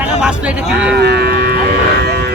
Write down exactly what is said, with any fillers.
টাকা পাঁচ প্লেটে কিনবে।